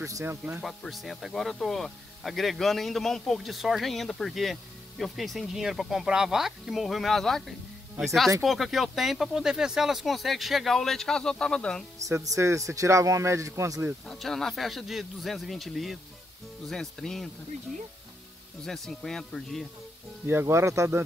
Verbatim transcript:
por cento, né? vinte e quatro por cento. Agora eu tô agregando ainda mais um pouco de soja ainda, porque eu fiquei sem dinheiro para comprar a vaca, que morreu minhas vacas. E com as poucas que eu tenho, para poder ver se elas conseguem chegar o leite que as outras estavam dando. Você, você, você tirava uma média de quantos litros? Eu tirava na faixa de duzentos e vinte litros, duzentos e trinta. Por dia? duzentos e cinquenta por dia. E agora tá dando...